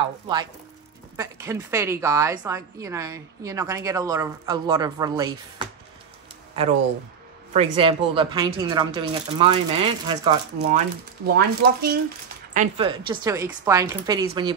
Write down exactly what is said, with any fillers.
like but confetti, guys. Like, you know, you're not going to get a lot of a lot of relief at all. For example, the painting that I'm doing at the moment has got line line blocking. And for just to explain, confetti is when you